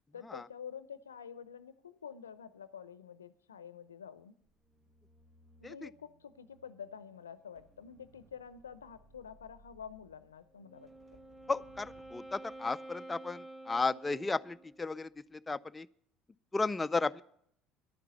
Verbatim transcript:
तर हां. त्याच्यावरून त्याच्या आई-वडिलांनी खूप गोंधळ घातला कॉलेजमध्ये, शाळेमध्ये जाऊन. तेच ही एक खूप चुकीची पद्धत आहे मला असं वाटतं. म्हणजे टीचरांचा धाक थोडाफार हवा मुलांना असं मला वाटतं. हो, कारण होता तर आजपर्यंत आपण आजही आपले टीचर वगैरे दिसले तर आपण एक तुरंत नजर आपली